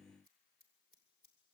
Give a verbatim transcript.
(no speech)